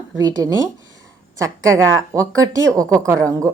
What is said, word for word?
వీటిని చక్కగా ఒక్కటి ఒక్కొక్క రంగు